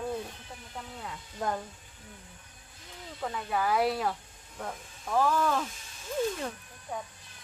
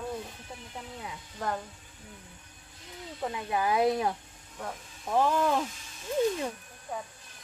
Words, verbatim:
Ừ, một trăm nghìn à? Vâng. Ừ. Con này dài nhỉ? Vâng. Ồ. Oh.